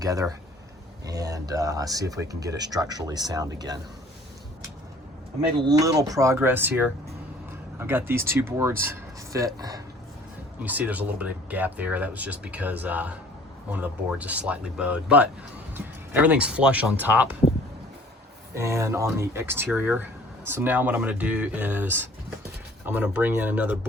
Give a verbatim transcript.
together and uh, see if we can get it structurally sound again. I made a little progress here. I've got these two boards fit. You can see there's a little bit of a gap there. That was just because uh, one of the boards is slightly bowed, but everything's flush on top and on the exterior. So now what I'm gonna do is I'm gonna bring in another board